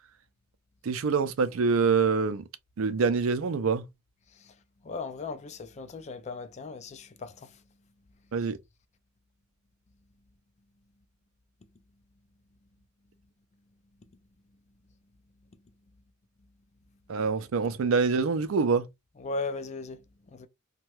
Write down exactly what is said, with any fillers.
T'es chaud là, on se mate le, euh, le dernier James Bond ou pas? Ouais, en vrai, en plus, ça fait longtemps que j'en ai pas maté un, vas-y, je suis partant. Vas-y. Ah, on se met, on se met le dernier James Bond du coup ou pas? Ouais, vas-y, vas-y. On fait-